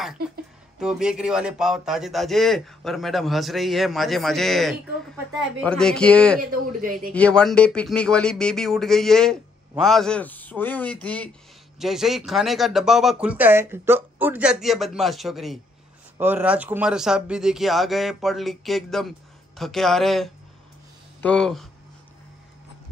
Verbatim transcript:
तो बेकरी वाले पाव ताजे ताजे और मैडम हंस रही है माजे माजे। पता है और देखिए तो उड़ गए, ये वन डे पिकनिक वाली बेबी उठ गई है, वहां से सोई हुई थी, जैसे ही खाने का डब्बा वब्बा खुलता है तो उठ जाती है बदमाश छोकरी। और राजकुमार साहब भी देखिए आ गए, पढ़ लिख के एकदम थके आ रहे। तो